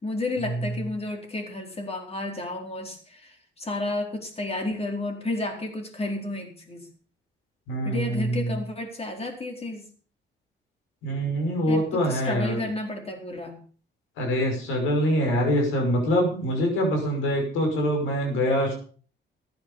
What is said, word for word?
मुझे नहीं लगता कि मुझे उठ के घर से बाहर जाऊं और सारा कुछ तैयारी करूं और फिर जाके कुछ खरीदूं एक चीज। बढ़िया घर के हम्म। कंफर्ट से आ जाती है चीज। हम्म, वो मेरे को तो तो है स्ट्रगल यार। करना पड़ता है पूरा। अरे स्ट्रगल नहीं है यार ये सब, मतलब मुझे क्या पसंद है, एक तो चलो मैं गया,